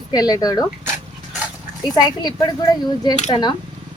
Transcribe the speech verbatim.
వెళ్ళేటోడు. ఈ సైకిల్ ఇప్పటికి కూడా యూజ్ చేస్తాను.